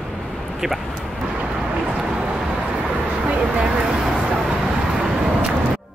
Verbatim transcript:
Okay, bye. Wait in there.